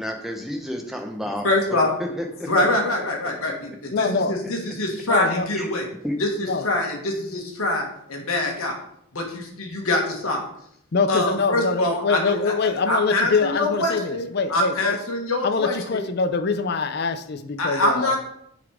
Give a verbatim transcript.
Now, because he's just talking about... First of all, right, right, right, right, right, right. This, no, no. This, this is his try and get away. This is no. try and this is his try and back out. But you you got to stop. No, because uh, no, first no, of all, wait, wait, wait, wait. I'm gonna let you do it. I'm gonna say this. Wait, I'm wait. answering your I'm gonna let you question. No, the reason why I asked is because I, I'm uh, not.